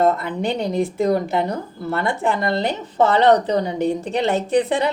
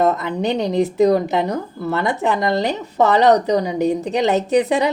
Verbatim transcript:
అన్నీ నేను ఇస్తూ ఉంటాను. మన ఛానల్ని ఫాలో అవుతూ ఉండండి. ఇంతకే లైక్ చేశారా?